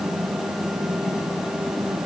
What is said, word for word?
(no speech)